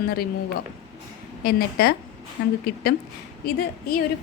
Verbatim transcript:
ഒന്ന് റിമൂവ് ആവും. എന്നിട്ട് നമുക്ക് കിട്ടും ഇത് ഈ ഒരു